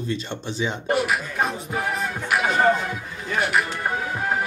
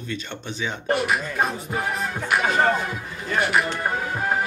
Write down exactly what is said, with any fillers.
vídeo, rapaziada.